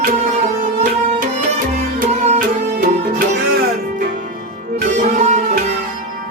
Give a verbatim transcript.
(no speech)